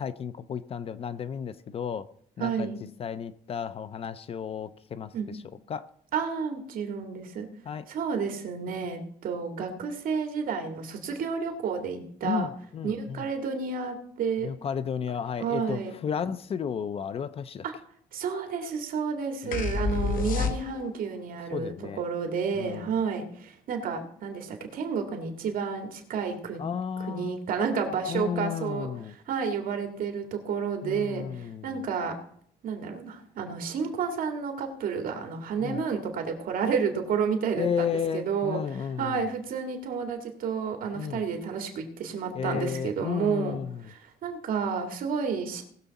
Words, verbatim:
最近ここ行ったんだよ、なんでもいいんですけど、なんかはい。実際に行ったお話を聞けますでしうん。ょうか？ああ、もちろんです。はい。そうですね。えっと、学生時代の卒業旅行で行ったうん、うん、ニューカレうん。ドニアって、ニューカレドニア、はい。えっと、はい。フランス領はあれは大使だっけ？あ、そうです、そうです。あの、南半球にあそうだよね。るところうで、はん。い。なんか、何でしたっけ、天国に一番近い国、あ国かなんか場あ、う所か、そう、ん、うん、はい、呼ばれてるところうで、なんん、か、なんだろうな、あの、新婚さんのカップルが、あの、ハネムーンとかで来られるところみたいだったんですけえー、うど、はい、ん、うん、普通に友達と、あの、二人うん、で楽しく行ってしまったんですけえー、どうも、ん、うん、なんか、すごい